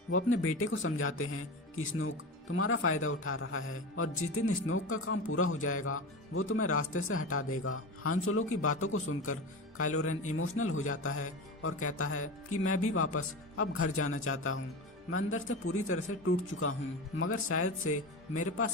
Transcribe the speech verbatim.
वो अपने बेटे को समझाते हैं कि स्नोक तुम्हारा फायदा उठा रहा है और जिस दिन स्नोक का काम पूरा हो जाएगा वो तुम्हें रास्ते से हटा देगा। हान सोलो की बातों को सुनकर काइलो रेन इमोशनल हो जाता है और कहता है कि मैं भी वापस अब घर जाना चाहता हूँ। मैं अंदर से पूरी तरह से टूट चुका हूँ, मगर शायद से मेरे पास